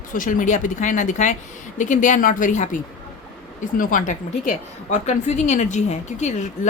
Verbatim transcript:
Social media पे दिखाएं ना दिखाएं, लेकिन they are not very happy इस नो कॉन्टैक्ट में, ठीक है। और कन्फ्यूजिंग एनर्जी है, क्योंकि